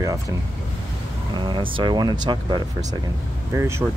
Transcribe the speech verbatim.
very often. Uh, so I wanted to talk about it for a second. Very short